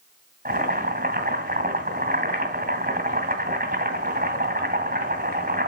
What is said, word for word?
(no speech)